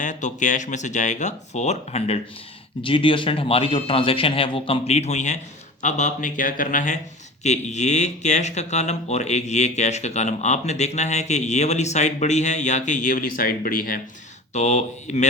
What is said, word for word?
है तो कैश में से जाएगा फोर हंड्रेड। जी डियर स्टूडेंट, हमारी जो ट्रांजैक्शन है वो कंप्लीट हुई है। अब आपने क्या करना है कि ये कैश का कॉलम और एक ये कैश का कॉलम आपने देखना है कि ये वाली साइड बड़ी है या कि ये वाली साइड बड़ी है। तो